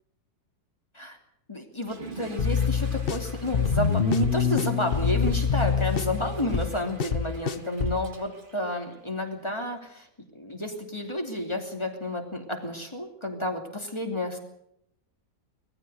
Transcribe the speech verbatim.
Б и вот, э, есть еще такой с ну, заба не то что забавный, я его не считаю прям забавным на самом деле моментом, но вот, э, иногда и есть такие люди, я себя к ним отн отношу, когда вот последняя с